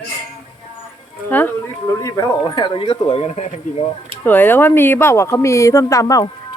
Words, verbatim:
ฮะเรารีบเรารีบไปบอกว่าตรงนี้ก็สวยกันจริงๆก็สวยแล้วว่ามีเปล่าอ่ะเขามีส้มตำเปล่า